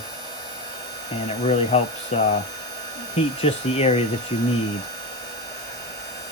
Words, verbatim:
and it really helps uh, heat just the area that you need.